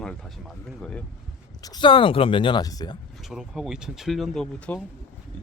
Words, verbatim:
을 다시 만든 거예요. 축사는 그럼 몇 년 하셨어요? 졸업하고 이천칠 년도부터